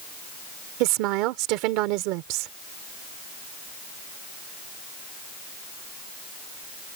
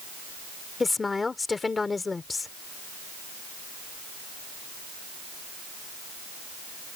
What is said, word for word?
His smile stiffened on his lips.